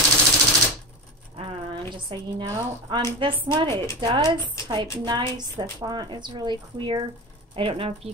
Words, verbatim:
Um, just so you know. On this one, it does type nice. The font is really clear. I don't know if you